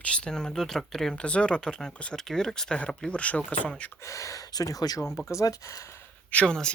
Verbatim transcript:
частинами до тракторів ем те зет, роторної косарки Вірекс та граблі вершилка Сонечко. Сьогодні хочу вам показати, що в нас